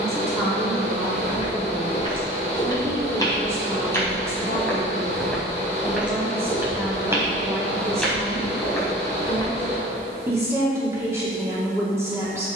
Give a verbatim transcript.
He stared impatiently on the wooden steps.